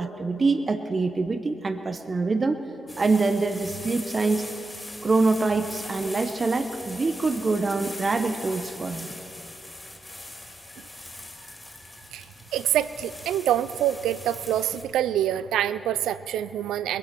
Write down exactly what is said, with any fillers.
activity, a creativity, and personal rhythm. And then there's the sleep science, chronotypes, and lifestyle. Like we could go down rabbit holes for. Exactly. And don't forget the philosophical layer, time perception, human and